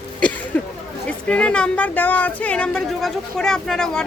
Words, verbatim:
স্ক্রিনে নাম্বার দেওয়া আছে, এই নাম্বারে যোগাযোগ করে আপনারা